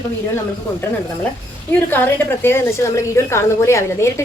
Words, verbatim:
ഇപ്പോൾ വീഡിയോ നമുക്ക് കൊണ്ടുവരുന്നുണ്ട്. നമ്മൾ ഈ ഒരു കളറിൻ്റെ പ്രത്യേകത എന്ന് വെച്ചാൽ നമ്മൾ വീഡിയോയിൽ കാണുന്ന പോലെ ആവില്ല. നേരിട്ട്